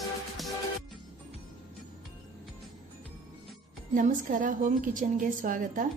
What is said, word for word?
ನಮಸ್ಕಾರ, ಹೋಮ್ ಕಿಚನ್ಗೆ ಸ್ವಾಗತ.